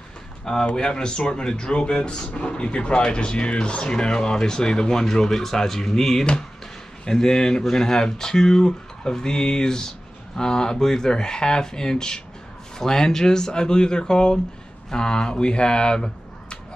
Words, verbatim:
Uh, we have an assortment of drill bits. You could probably just use, you know, obviously the one drill bit size you need. And then we're gonna have two of these, uh, I believe they're half inch flanges, I believe they're called. Uh, we have